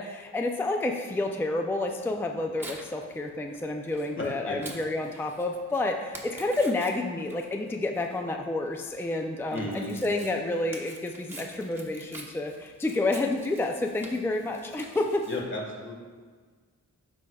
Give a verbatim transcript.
And it's not like I feel terrible. I still have other like self-care things that I'm doing that I'm very on top of, but it's kind of been nagging me. Like I need to get back on that horse, and um, and you saying that really it gives me some extra motivation to to go ahead and do that. So thank you very much. Yep, absolutely.